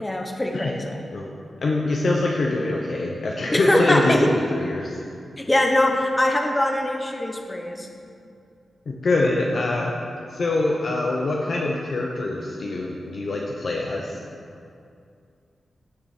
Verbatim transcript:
Yeah, it was pretty crazy. Well, I mean, it sounds like you're doing okay after playing legally for years. Yeah, no, I haven't gone on any shooting sprees. Good. Uh, so, uh, what kind of characters do you do you like to play as?